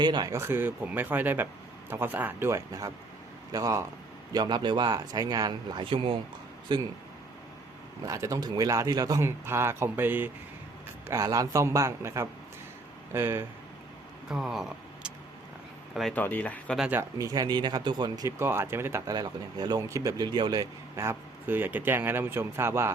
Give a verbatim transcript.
นี่หน่อยก็คือผมไม่ค่อยได้แบบทำความสะอาดด้วยนะครับแล้วก็ยอมรับเลยว่าใช้งานหลายชั่วโมงซึ่งมันอาจจะต้องถึงเวลาที่เราต้องพาคอมไปร้านซ่อมบ้างนะครับเออก็อะไรต่อดีล่ะก็น่าจะมีแค่นี้นะครับทุกคนคลิปก็อาจจะไม่ได้ตัดอะไรหรอกเนี่ยเดี๋ยวลงคลิปแบบเรียวๆเลยนะครับคืออยากจะแจ้งให้ท่านผู้ชมทราบว่า